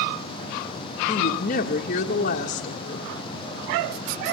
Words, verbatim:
He would never hear the last of it.